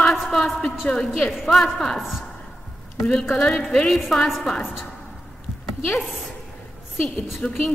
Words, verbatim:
fast fast picture. Yes, fast fast. We will color it very fast fast. Yes, see, it's looking